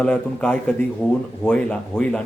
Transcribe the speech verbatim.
काय कधी होऊन होईल होईल